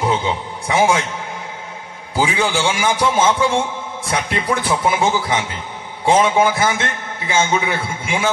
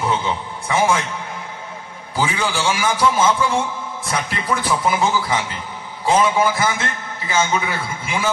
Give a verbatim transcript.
ଭୋଗ ଶ୍ୟାମ ଭାଇ ପୁରୀର ଜଗନ୍ନାଥ ମହାପ୍ରଭୁ ଷାଠିଏ ଫୁଟ ଛପନ ଭୋଗ ଖାଆନ୍ତି। କଣ କଣ ଖାଆନ୍ତି ଟିକେ ଆଙ୍ଗୁଠିରେ